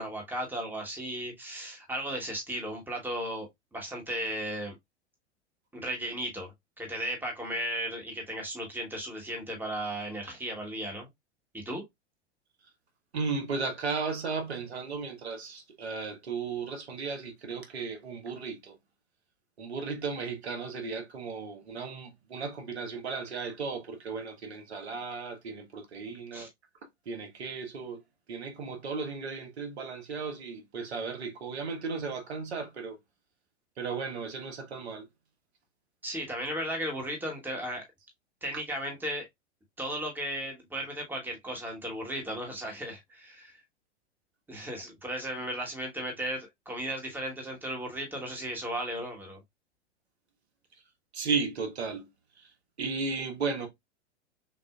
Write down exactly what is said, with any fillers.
aguacate, algo así, algo de ese estilo, un plato bastante rellenito, que te dé para comer y que tengas nutrientes suficientes para energía para el día, ¿no? ¿Y tú? Mm, pues acá estaba pensando mientras eh, tú respondías y creo que un burrito. Un burrito mexicano sería como una, un- una combinación balanceada de todo, porque bueno, tiene ensalada, tiene proteína, tiene queso, tiene como todos los ingredientes balanceados y pues sabe rico. Obviamente uno se va a cansar, pero, pero bueno, ese no está tan mal. Sí, también es verdad que el burrito, ente- ah, técnicamente, todo lo que puedes meter cualquier cosa dentro del burrito, ¿no? O sea que puedes en verdad simplemente meter comidas diferentes dentro del burrito, no sé si eso vale o no, pero... Sí, total. Y bueno,